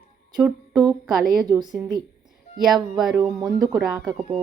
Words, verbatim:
చుట్టూ కలయ చూసింది. ఎవ్వరూ ముందుకు రాకపో